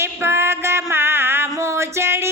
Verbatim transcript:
પગમાં મોજડી